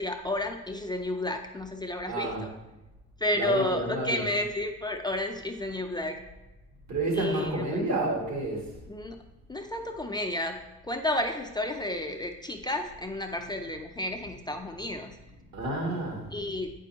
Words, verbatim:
Orange is the New Black, no sé si la habrás ah, visto. Pero, no, no, ok, no, no. me decidí por Orange is the New Black. ¿Pero esa es más comedia o qué es? No, no es tanto comedia, cuenta varias historias de, de chicas en una cárcel de mujeres en Estados Unidos. Ah. Y